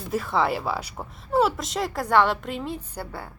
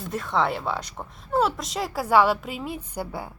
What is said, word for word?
вдихає важко. Ну, от про що я казала, прийміть себе.